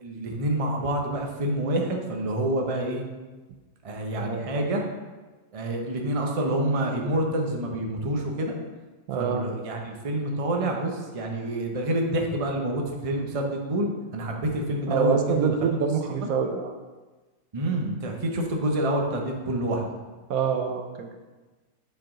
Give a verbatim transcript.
الاتنين مع بعض بقى في فيلم واحد، فاللي هو بقى ايه، آه يعني حاجة، آه الاتنين اصلا اللي هم immortals ما بيموتوش وكده. ف اه. يعني الفيلم طالع بص يعني، ده غير الضحك بقى اللي موجود في الفيلم بسبب ديدبول. انا حبيت الفيلم ده هو قوي اصلا بجد ديدبول ودخلته في دمه السينما. خفيف اوي. اه. امم انت اكيد شفت الجزء الاول بتاع ديدبول لوحده. اه كان